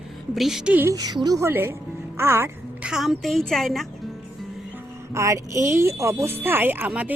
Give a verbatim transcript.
বৃষ্টি শুরু হলে আর থামতেই চায় না। আর এই অবস্থায় আমাদের